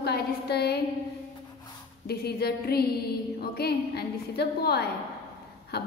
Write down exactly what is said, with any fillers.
काय दिसतंय? This is a tree. Okay, and this is a boy. हा